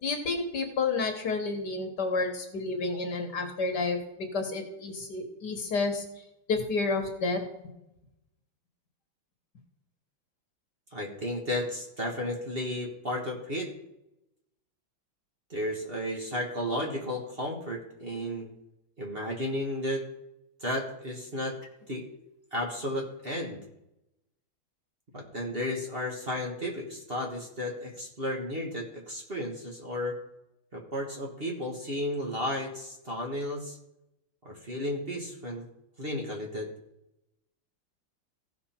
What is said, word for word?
Do you think people naturally lean towards believing in an afterlife because it easy, eases the fear of death? I think that's definitely part of it. There's a psychological comfort in imagining that that is not the absolute end. But then there's our scientific studies that explore near-death experiences or reports of people seeing lights, tunnels, or feeling peace when clinically dead.